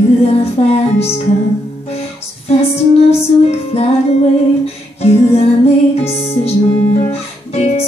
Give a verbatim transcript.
You got a fast car, so fast enough so we could fly away. You gotta make a decision.